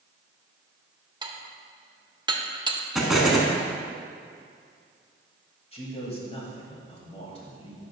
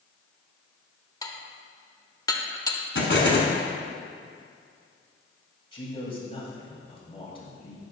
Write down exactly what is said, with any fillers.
She knows nothing of Martin Lee.